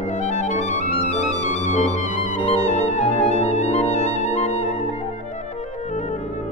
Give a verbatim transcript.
(no speech)